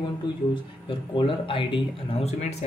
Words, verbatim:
want to use your caller I D announcement